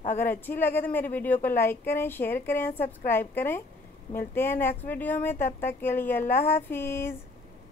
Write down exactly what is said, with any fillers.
अगर अच्छी लगे तो मेरी वीडियो को लाइक करें, शेयर करें, सब्सक्राइब करें। मिलते हैं नेक्स्ट वीडियो में, तब तक के लिए अल्लाह हाफिज़।